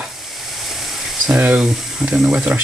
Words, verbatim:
So I don't know whether I